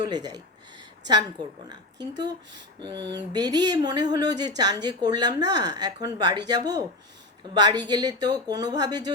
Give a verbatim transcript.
চলে যাই, চান করব না। কিন্তু বেরিয়ে মনে হলো যে চান যে করলাম না, এখন বাড়ি যাব, বাড়ি গেলে তো কোনোভাবে